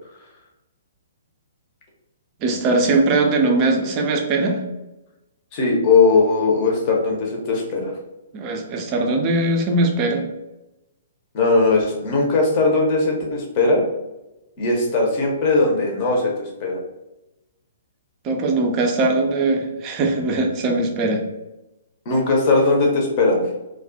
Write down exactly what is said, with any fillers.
Estar siempre donde no me, se me espera. Sí, o, o, o estar donde se te espera. Es- estar donde se me espera. No, no, no, es nunca estar donde se te espera y estar siempre donde no se te espera. No, pues nunca estar donde se me espera. Nunca estar donde te esperan.